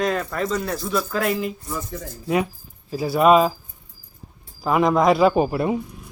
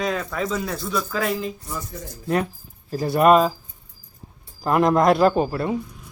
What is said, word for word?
ભાઈબંધ ને સુધો કરાય નહીં એટલે જા આને બહાર રાખવો પડે હું